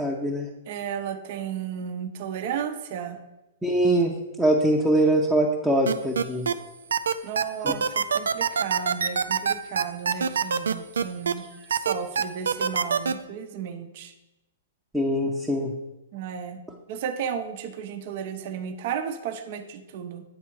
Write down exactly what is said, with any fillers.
sabe, né? Ela tem intolerância? Sim, ela tem intolerância à lactose, tadinha. Nossa, é complicado, é complicado, né? Quem, quem sofre desse mal, infelizmente. Sim, sim. É. Você tem algum tipo de intolerância alimentar ou você pode comer de tudo?